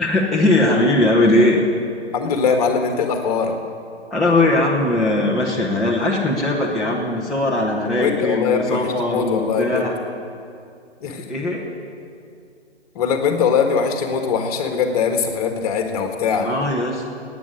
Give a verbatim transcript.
ايه يا حبيبي عامل ايه؟ الحمد لله يا معلم، انت ايه الاخبار؟ انا هو يا عم ماشي الحال، عاش من شافك يا عم، صور على وانت مراكب والله يا ابني وحشني وسفر موت والله بجد. وبتاع. ايه؟ بقول لك وانت والله يا ابني وحشني موت، وحشني بجد ايام السفريات بتاعتنا وبتاع. اه يا اسطى.